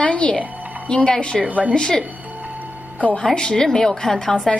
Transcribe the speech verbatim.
三爷应该是文氏。苟寒石没有看唐三